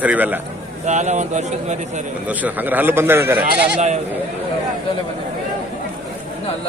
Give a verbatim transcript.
sir ಇವೆಲ್ಲ ಸಾಲ ಒಂದು ವರ್ಷದ ಮರಿ ಸರ್ ಒಂದು ವರ್ಷ ಹಂಗಾರೆ ಹಲ್ಲು ಬಂದಾಗ